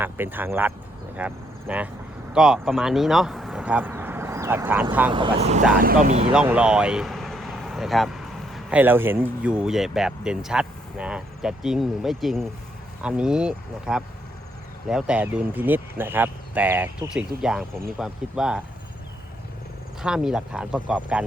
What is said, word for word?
เป็นทางลัดนะครับนะก็ประมาณนี้เนาะนะครับหลักฐานทางประวัติศาสตร์ก็มีร่องรอยนะครับให้เราเห็นอยู่แบบเด่นชัดนะจะจริงหรือไม่จริงอันนี้นะครับแล้วแต่ดุลพินิจนะครับแต่ทุกสิ่งทุกอย่างผมมีความคิดว่าถ้ามีหลักฐานประกอบกัน